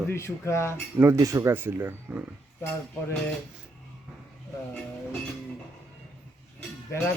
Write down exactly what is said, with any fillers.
নদী শুকা নদী শুকা ছিল, তারপরে বেড়া